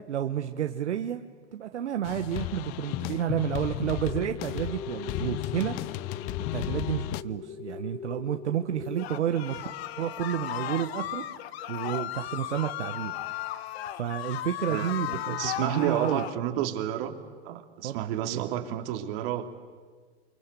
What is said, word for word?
لو مش جذريه تبقى تمام عادي، احنا كنا متفقين عليها من الاول. لو جذريه التعديلات دي بتبقى بفلوس، هنا التعديلات دي مش بفلوس. يعني انت لو انت ممكن يخليك تغير المشروع كله من اوله لاخره وتحت مسمى التعديل. فالفكره دي اسمح لي اقطعك في نقطه صغيره، اسمح لي بس اقطعك في نقطه صغيره.